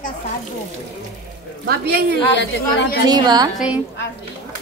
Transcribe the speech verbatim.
Casado. Va bien, sí, va. Sí.